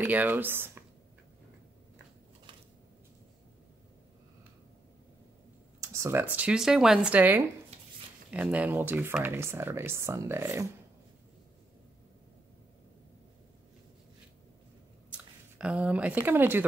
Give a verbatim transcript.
videos. So that's Tuesday, Wednesday, and then we'll do Friday, Saturday, Sunday. Um, I think I'm going to do the